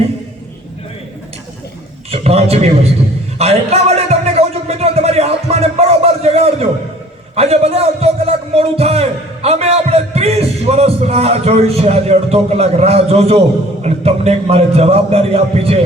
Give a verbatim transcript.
પાંચમી વસ્તુ આ એટલા માટે તમને કહું છું મિત્રો, તમારી આત્માને બરોબર જગાડજો. આજે ભલે અડધો કલાક મોડું થાય, અમે આપણે ત્રીસ વર્ષ રાહ જોઈ છે, આજે અડધો કલાક રાહ જોજો. અને તમને મારે જવાબદારી આપી છે.